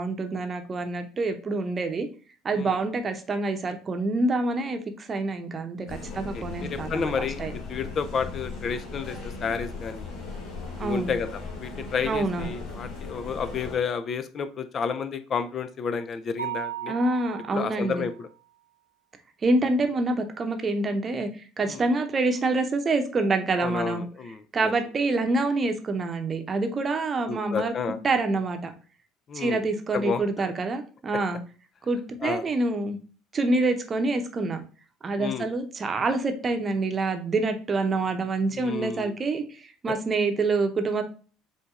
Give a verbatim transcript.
బావుంటుందా నాకు అన్నట్టు ఎప్పుడు ఉండేది. అది హ్మ్. బావుంటే ఖచ్చితంగా ఈసారి కొందామనే ఫిక్స్ అయినా ఇంకా అంతే. ఖచ్చితంగా ఓకే. మీరెప్పుడన్నా కొనేస్తానన్నమాట మరి ఆ స్టైల్. విత్ వీటితో పాటు ట్రెడిషనల్ డ్రెసెస్, శారీస్ గాని అవును. ఇవుంటాయి గదా! వీటిని ట్రై జేసి అవునవును. వాటి అవ్ అవి వే అవి వేసుకున్నప్పుడు చాలామంది కాంప్లిమెంట్స్ ఇవ్వడం గాని జరిగిందా అండి? ఆ! ఇప్పుడు ఆ అవునండి. సందర్భం ఎప్పుడు? ఏంటంటే మొన్న బతుకమ్మకేంటంటే హ్మ్. ఖచ్చితంగా ట్రెడిషనల్ డ్రెసెసే యేసుకుంటాం కదా మనం. అవునవును. హ్మ్. యెస్. కాబట్టి లంగా ఓణి యేసుకున్నా అండి. అది కూడా మా సూపర్. అమ్మగారు ఆ! కుట్టారన్నమాట. చీర హ్మ్. ఎంత తీసుకొని కుడతారు బావుంటది. కదా! ఆ! కుట్టితే ఆ! నేను చున్నీ తెచ్చుకొని యేసుకున్నా. హ్మ్. అదసలు చాలా సెట్ అయిందండి. ఇలా అద్దినట్టు అన్నమాట. మంచిగుండేసరికి మా హ్మ్. స్నేహితులు, కుటుంబ